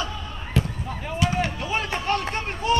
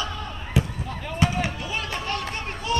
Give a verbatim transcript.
يا ولد يا ولد يا خالد كمل فوق.